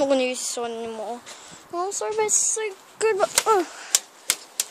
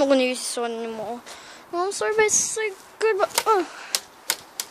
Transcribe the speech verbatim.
I'm not gonna use this one anymore. I'm sorry, but it's so good, but oh.